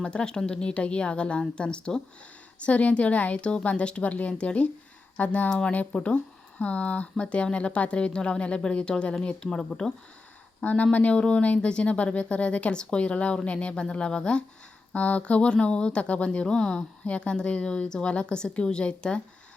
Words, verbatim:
ಮಾತ್ರ ಅಷ್ಟೊಂದು ನೀಟಾಗಿ ಆಗಲ್ಲ ಅಂತ ಅನಿಸ್ತು. ಸರಿ ಅಂತೇಳಿ ಆಯಿತು, ಬಂದಷ್ಟು ಬರಲಿ ಅಂತೇಳಿ ಅದನ್ನ ಒಣಗಿಬಿಟ್ಟು ಮತ್ತು ಅವನ್ನೆಲ್ಲ ಪಾತ್ರೆ ಇದ್ನಲ್ಲ ಅವನ್ನೆಲ್ಲ ಬೆಳಗ್ಗೆ ತೊಳೆದು ಎಲ್ಲನೂ ಎತ್ತು ಮಾಡಿಬಿಟ್ಟು ನಮ್ಮ ಮನೆಯವರು ನೈನ್ ದಜ್ಜಿನ ಬರ್ಬೇಕಾದ್ರೆ ಅದೇ ಕೆಲ್ಸಕ್ಕೆ ಹೋಗಿರಲ್ಲ, ಅವರು ನೆನ್ನೆ ಬಂದ್ರಲ್ಲ ಅವಾಗ ಕವರ್ ನಾವು ತಗೊಬಂದಿರು. ಯಾಕಂದರೆ ಇದು ಇದು ಹೊಲ ಕಸಕ್ಕೆ ಯೂಸ್ ಆಯ್ತಾ